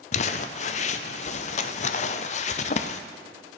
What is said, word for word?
(no speech)